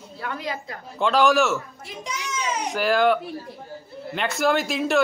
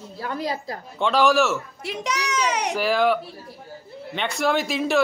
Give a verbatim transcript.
আমি একটা কটা হলো তিনটে ম্যাক্সিমামই তিনটে